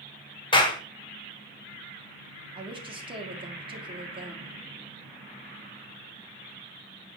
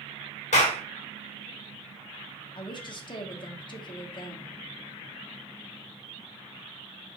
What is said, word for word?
I wish to stay with them, particularly then.